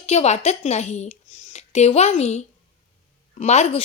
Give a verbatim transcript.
शक्य वाटत नाही तेव्हा मी मार्ग